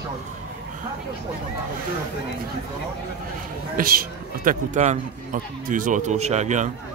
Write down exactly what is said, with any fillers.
És a tek után a tűzoltóság jön.